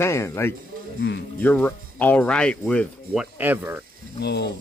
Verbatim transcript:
saying, like, mm. you're all right with whatever. Well,